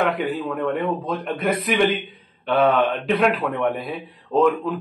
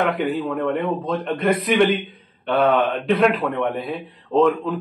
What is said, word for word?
तरह के नहीं होने वाले हैं, वो बहुत अग्रेसिवली डिफरेंट होने वाले हैं और उन